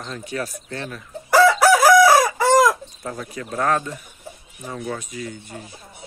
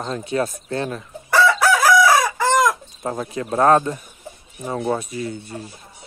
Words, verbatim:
Arranquei as penas, estava quebrada, não gosto de, de